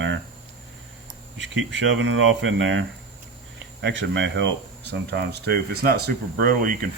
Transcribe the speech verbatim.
there. Just keep shoving it off in there. Actually, it may help sometimes too. If it's not super brittle, you can